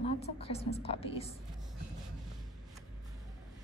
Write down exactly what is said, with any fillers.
Lots of Christmas puppies.